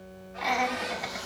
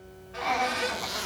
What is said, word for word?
(no speech)